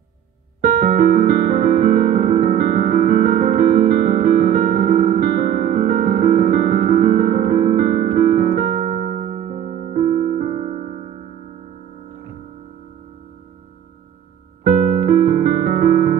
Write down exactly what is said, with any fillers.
(no speech)